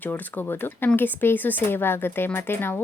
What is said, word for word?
ಜೋಡಿಸ್ಕೋಬಹುದು. ನಮಗೆ space save ಆಗುತ್ತೆ. ಮತ್ತೆ ನಾವು